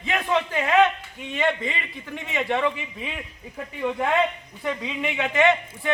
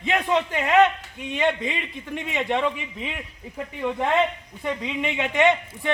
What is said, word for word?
ये सोचते हैं कि ये भीड़ कितनी भी हजारों की भीड़ इकट्ठी हो जाए, उसे भीड़ नहीं कहते, उसे